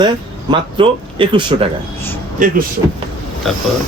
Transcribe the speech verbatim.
মাত্র একুশশো টাকা, একুশশো। তারপর